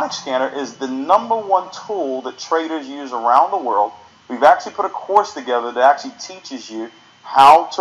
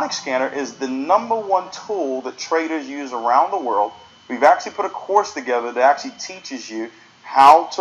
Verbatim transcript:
Scanner is the number one tool that traders use around the world. We've actually put a course together that actually teaches you how to